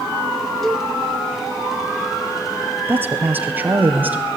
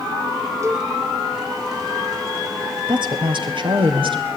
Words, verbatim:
That's what Master Charlie must have